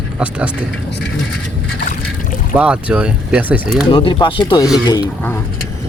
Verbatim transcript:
আস্তে আস্তে বাহ জয় পেঁচাইছে নদীর পাশে তো এদিকেই